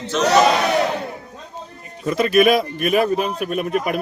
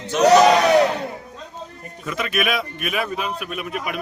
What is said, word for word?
खरं तर गेल्या गेल्या विधानसभेला म्हणजे